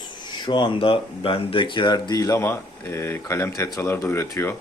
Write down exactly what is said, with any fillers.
Şu anda bendekiler değil ama e, kalem tetraları da üretiyor.